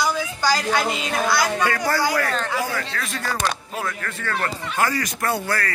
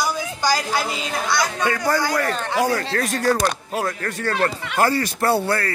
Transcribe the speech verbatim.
This fight, I mean, I'm not hey, by the way, hold it. Here's a good one. Hold it. Here's a good one. How do you spell lay?